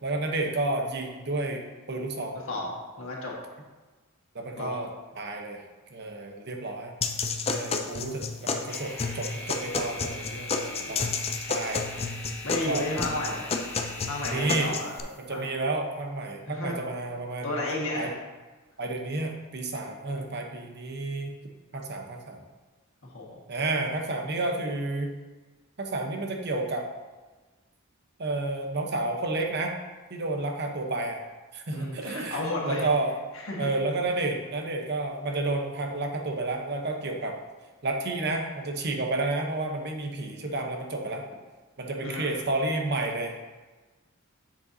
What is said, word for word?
แล้วก็ณเดชน์ก็ยิงด้วยปืนลูกซองก็สองแล้วก็จบแล้วมันก็ตายเลยเออเรียบร้อยเออรู้จุดแล้วก็จบจบจบในตอนตายไม่มีไม่ภาคใหม่ภาคใหม่นี่มันจะมีแล้วภาคใหม่ภาคใหม่จะมาประมาณตัวไหนเนี่ยปลายเดือนนี้ปีสามเออปลายปีนี้ภาคสามภาคสามโอ้โหอ่าภาคสามนี่ก็คือภาคสามนี่มันจะเกี่ยวกับเอ่อน้องสาวคนเล็กนะที่โดนลักพาตัวไปเอาหมดเลยแล้วก็เออแล้วก็ณเดชน์ณเดชน์ก็มันจะโดนลักพาตัวไปแล้วแล้วก็เกี่ยวกับลัทธินะมันจะฉีกออกไปแล้วนะเพราะว่ามันไม่มีผีชุดดำแล้วมันจบไปแล้วมันจะเป็นครีเอทสตอรี่ใหม่เลย